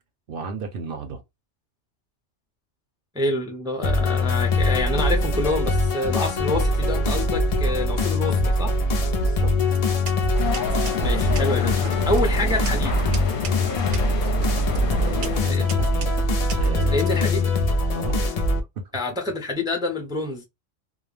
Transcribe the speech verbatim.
وعندك النهضة. ايه ال- ده- انا ك- يعني انا عارفهم كلهم، بس العصر الوسطي ده انت قصدك العصور الوسطى صح؟ بالظبط. ماشي حلو يا باشا. اول حاجه الحديد، لان الحديد اعتقد الحديد اقدم من البرونز.